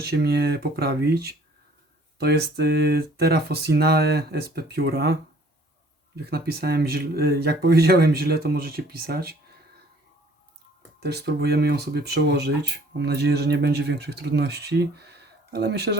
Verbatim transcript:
Możecie mnie poprawić. To jest Terrafosinae S P Pura. Jak napisałem źle, jak powiedziałem źle, to możecie pisać. Też spróbujemy ją sobie przełożyć. Mam nadzieję, że nie będzie większych trudności, ale myślę, że